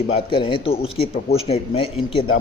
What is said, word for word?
बात करें तो उसकी प्रोपोर्शनेट में इनके दाम